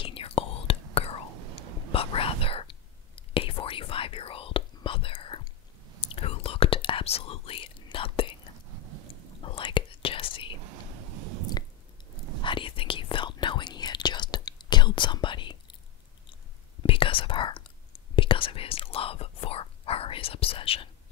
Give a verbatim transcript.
eighteen-year-old girl, but rather a forty-five-year-old mother who looked absolutely nothing like Jesse. How do you think he felt knowing he had just killed somebody because of her? Because of his love for her, his obsession.